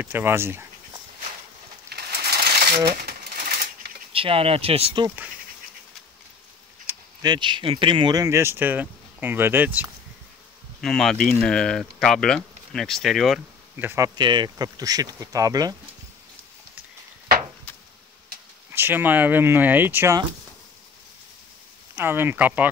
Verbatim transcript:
câteva zile. Ce are acest stup? Deci, în primul rând, este, cum vedeți, numai din tablă, în exterior. De fapt, e căptușit cu tablă. Ce mai avem noi aici? Avem capac